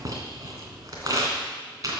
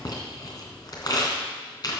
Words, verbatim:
(no speech)